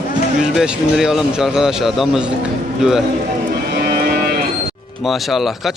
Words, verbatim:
yüz beş bin liraya alınmış arkadaşlar damızlık düve. Maşallah. Kaç